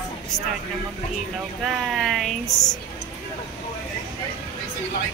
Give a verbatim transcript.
Start na mag-ilaw, guys.